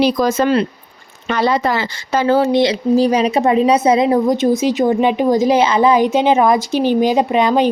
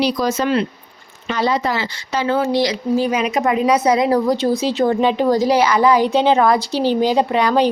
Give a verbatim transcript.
నీకోసం అలా త తను నీ నీ వెనక పడినా సరే నువ్వు చూసి చూడనట్టు వదిలే. అలా అయితేనే రాజుకి నీ మీద ప్రేమ